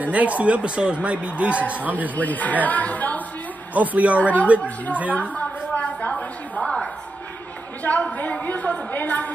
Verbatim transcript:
The next two episodes might be decent, so I'm just waiting for that. Hopefully you're already with me, you feel me?